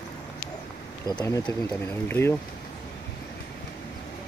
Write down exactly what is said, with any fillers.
Totalmente contaminado el río.